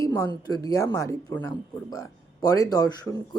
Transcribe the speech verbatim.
এই মন্ত্র দিয়া মারে প্রণাম করবা। পরে দর্শন